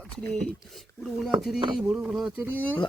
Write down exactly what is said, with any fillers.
আছে রে, বড় বড় আছে রে, বড় বড় আছে রে।